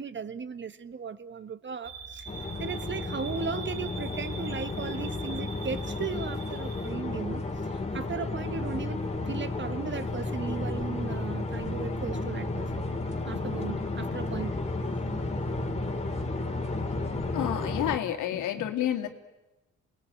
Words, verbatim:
he doesn't even listen to what you want to talk, then it's like, how long can you pretend to like all these things? It gets to you after a point, you know. After a point, you don't even feel like talking to that person, leave alone uh, trying to get close to that person. After point, after a point. Uh, yeah, I, I, I totally understand.